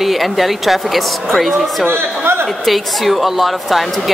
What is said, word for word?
And Delhi traffic is crazy, so it takes you a lot of time to get